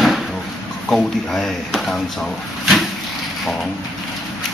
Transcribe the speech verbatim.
高啲，唉，間手講。